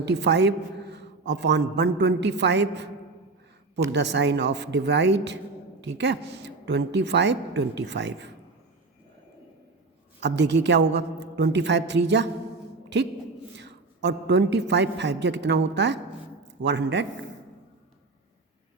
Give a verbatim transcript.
twenty-five upon one twenty-five, put the sign of divide, ठीक है, twenty-five twenty-five। अब देखिए क्या होगा, twenty-five थ्री जा, ठीक, और twenty-five फाइव जा कितना होता है, one hundred